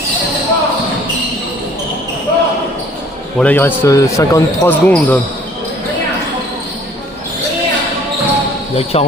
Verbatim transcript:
Bon là il reste cinquante-trois secondes. Il y a quarante.